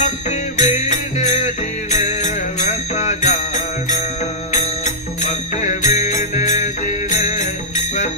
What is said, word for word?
(no speech)